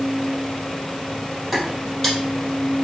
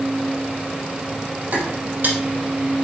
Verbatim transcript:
(no speech)